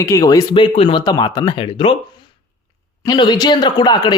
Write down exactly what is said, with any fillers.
ವಹಿಸಬೇಕು ಎನ್ನುವಂಥ ಮಾತನ್ನು ಹೇಳಿದರು. ಇನ್ನು ವಿಜಯೇಂದ್ರ ಕೂಡ ಆ ಕಡೆ